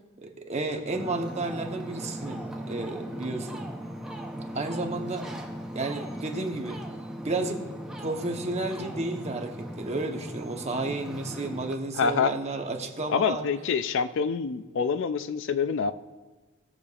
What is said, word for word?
E, en varlıklı ailelerden birisini e, diyorsun. Aynı zamanda yani dediğim gibi birazcık profesyonelce değildi hareketleri. Öyle düşünüyorum. O sahaya inmesi, magazinsel Haha. olaylar, Ama açıklamalar. peki şampiyon olamamasının sebebi ne?